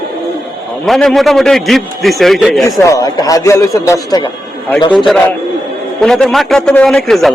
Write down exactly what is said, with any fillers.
মানে মোটামুটি গিফট দিছে ওইটাই, একটা হাদিয়া লইছে দশ টাকা। ওনাদের মাকড়া তবে অনেক রেজাল্ট।